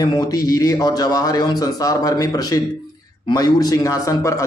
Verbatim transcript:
मोती, हीरे और जवाहर एवं संसार भर में प्रसिद्ध मयूर सिंहासन पर